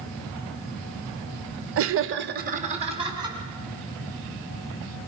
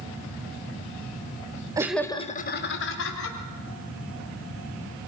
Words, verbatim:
(no speech)